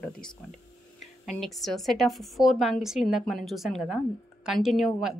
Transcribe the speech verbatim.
తీసుకోండి. And next set of four bangles ఇందాక మనం చూసాం కదా, కంటిన్యూ